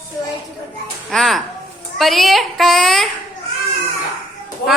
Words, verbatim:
हा परी काय